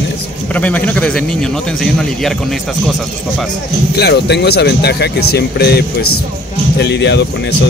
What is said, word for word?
Pero me imagino que desde niño, ¿no? Te enseñaron a lidiar con estas cosas, tus papás. Claro, tengo esa ventaja que siempre pues he lidiado con eso